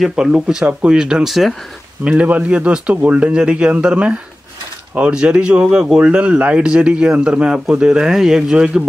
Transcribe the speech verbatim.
ये पल्लू कुछ आपको इस ढंग से मिलने वाली है दोस्तों, गोल्डन जरी के अंदर में। और जरी जो होगा गोल्डन लाइट जरी के अंदर में आपको दे रहे हैं। एक जो है कि